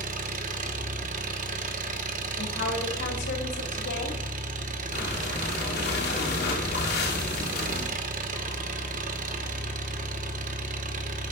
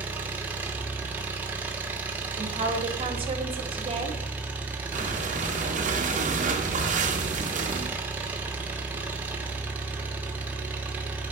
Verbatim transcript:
Empower the crown servants of today.